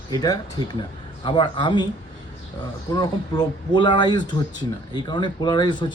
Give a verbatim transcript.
এটা ঠিক না। আবার আমি কোনো রকম পোলারাইজড হচ্ছি না, এই কারণে পোলারাইজড হচ্ছি